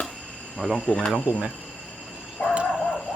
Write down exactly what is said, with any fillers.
ลองปรุงนะลองปรุงนะ